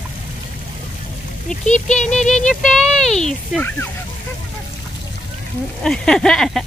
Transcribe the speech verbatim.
You keep getting it in your face.